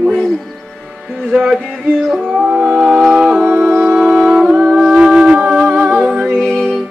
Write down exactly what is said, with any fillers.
winning, 'cause I give you all.